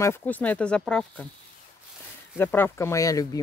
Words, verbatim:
Моя вкусная это заправка. Заправка моя любимая.